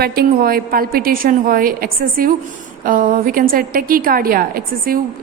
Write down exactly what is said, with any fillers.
sweating હોય, પાલ્પિટેશન હોય, excessive we can say ટેકીકાર્ડિયા, excessive